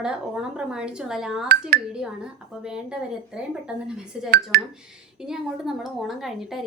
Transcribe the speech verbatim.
നമ്മുടെ Onam പ്രമാണിച്ചുള്ള last video ആണ്. അപ്പോൾ വേണ്ടവർ എത്രയും പെട്ടെന്ന് തന്നെ മെസ്സേജ് അയച്ചോണം. ഇനി അങ്ങോട്ട് നമ്മൾ ഓണം കഴിഞ്ഞിട്ടായിരിക്കും